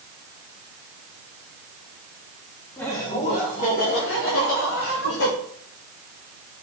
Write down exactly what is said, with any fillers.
(no speech)